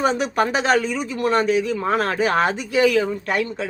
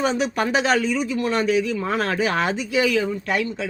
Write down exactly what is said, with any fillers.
வந்து பந்தகால் இருபத்தி மூணாம் தேதி மாநாடு, அதுக்கே டைம் கிடையாது.